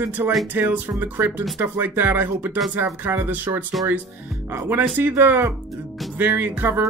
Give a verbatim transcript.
into like Tales from the Crypt and stuff like that. I hope it does have kind of the short stories. Uh, when I see the variant cover